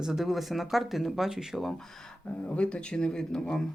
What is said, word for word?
Задивилася на карти, не бачу, що вам видно чи не видно вам